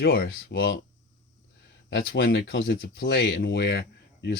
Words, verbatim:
yours. Well, that's when it comes into play and where you